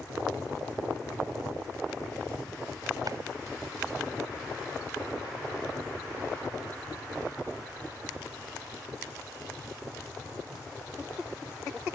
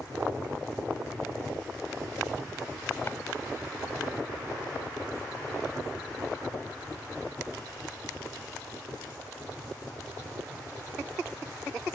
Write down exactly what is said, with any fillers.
(no speech)